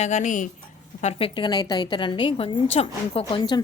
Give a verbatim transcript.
కానీ పర్ఫెక్ట్గా అయితే అవుతారండి. కొంచెం ఇంకో కొంచెం